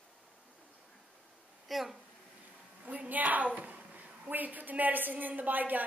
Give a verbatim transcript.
There. We now we put the medicine in the bite guy.